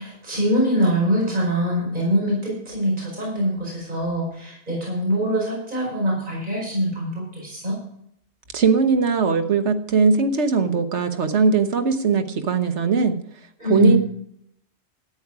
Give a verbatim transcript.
지문이나 얼굴처럼 내 몸의 특징이 저장된 곳에서 내 정보를 삭제하거나 관리할 수 있는 방법도 있어? 지문이나 얼굴 같은 생체 정보가 저장된 서비스나 기관에서는 본인 음.